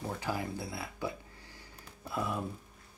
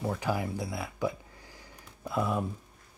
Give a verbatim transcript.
more time than that. But um,